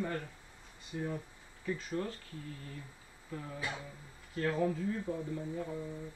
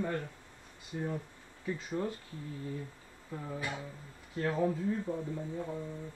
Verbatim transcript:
C'est quelque chose qui, euh, qui est rendu bah, de manière euh,